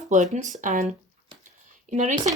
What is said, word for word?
buttons, and in a recent